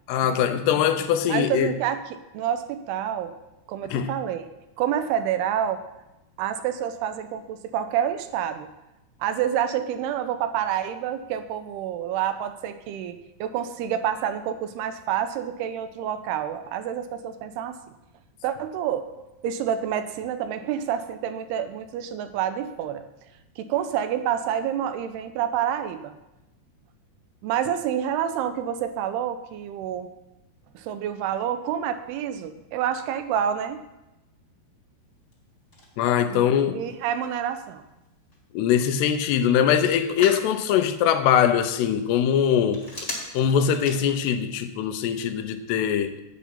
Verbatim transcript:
Ah, tá. Então é tipo assim. Aí eu digo que é- aqui no hospital, como eu te falei, como é federal, as pessoas fazem concurso em qualquer estado. Às vezes acha que não, eu vou para Paraíba, porque o povo lá pode ser que eu consiga passar no concurso mais fácil do que em outro local. Às vezes as pessoas pensam assim. Tanto estudante de medicina também pensa assim, tem muita, muitos estudantes lá de fora, que conseguem passar e vêm, e vêm para Paraíba. Mas assim, em relação ao que você falou, que o, sobre o valor, como é piso, eu acho que é igual, né? Ah, então, E remuneração. nesse sentido, né? Mas e, e as condições de trabalho, assim, como, como você tem sentido? Tipo, no sentido de ter